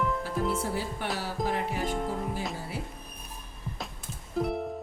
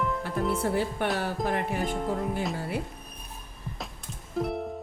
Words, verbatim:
आता मी सगळे प पराठे असे करून घेणार आहे.